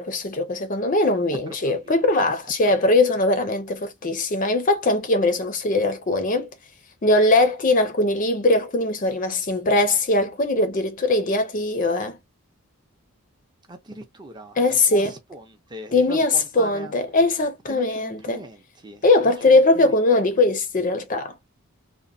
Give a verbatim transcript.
questo gioco, secondo me non vinci. Puoi provarci, eh, però io sono veramente fortissima. Infatti anch'io me ne sono studiati alcuni. Ne ho letti in alcuni libri, alcuni mi sono rimasti impressi, alcuni li ho addirittura ideati io, eh. Addirittura Eh di tua sì, sponte, di di tua mia spontanea. sponte, Ma come ti esattamente. inventi? E io partirei proprio con uno di questi in realtà.